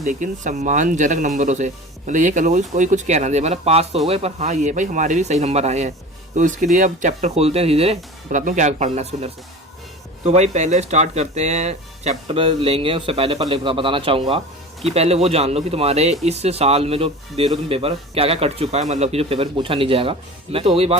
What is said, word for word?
लेकिन सम्मानजनक नंबरों से, मतलब ये कह लो कोई कुछ कह रहा है, मतलब पास तो हो गए पर हाँ ये भाई हमारे भी सही नंबर आए हैं। तो इसके लिए अब चैप्टर खोलते हैं, धीरे बताता हूँ क्या पढ़ना है सुंदर से। तो भाई पहले स्टार्ट करते हैं, चैप्टर लेंगे उससे पहले पर बताना चाहूँगा कि पहले वो जान लो कि तुम्हारे इस साल में जो दे रहे हो तुम पेपर क्या क्या कट चुका है, मतलब कि जो पेपर पूछा नहीं जाएगा। मैं तो हो गई बात